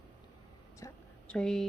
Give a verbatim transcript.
자, 저희